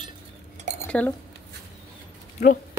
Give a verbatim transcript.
चलो लो।